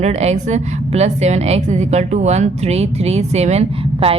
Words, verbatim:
hundred x plus seven x is equal to one three three seven five